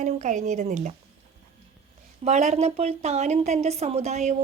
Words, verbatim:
ും കഴിഞ്ഞിരുന്നില്ല. വളർന്നപ്പോൾ താനും തൻ്റെ സമുദായവും